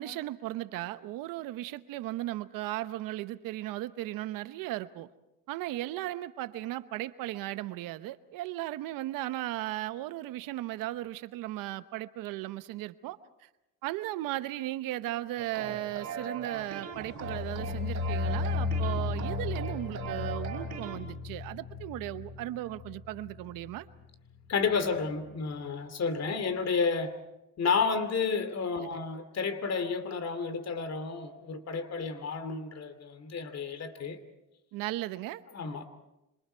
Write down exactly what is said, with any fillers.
மனுஷன்னு பொறந்துட்டா, ஒரு ஒரு விஷயத்துலயும் வந்து நமக்கு ஆர்வங்கள், இது தெரியணும், அது தெரியணும்னு நெறைய இருக்கும். ஆனா, எல்லாருமே பார்த்தீங்கன்னா, படைப்பாளிங்க ஆயிட முடியாது. எல்லாருமே வந்து ஆனா, ஒரு ஒரு விஷயம் நம்ம ஏதாவது ஒரு விஷயத்துல நம்ம படைப்புகள் நம்ம செஞ்சிருப்போம். அந்த மாதிரி நீங்க ஏதாவது சிறந்த படைப்புகள் ஏதாவது செஞ்சிருக்கீங்களா? அப்போ எதுலேருந்து உங்களுக்கு ஊக்கம் வந்துச்சு? அத பத்தி உங்களுடைய உ அனுபவங்கள் கொஞ்சம் பகிர்ந்துக்க முடியுமா? கண்டிப்பா சொல்றேன். அ சொல்றேன். என்னுடைய நான் வந்து அ திரைப்பட இயக்குனராவும், எழுத்தாளராவும் ஒரு படைப்பாளியா மாறணுன்றது வந்து என்னுடைய இலக்கு. நல்லதுங்க. ஆமா.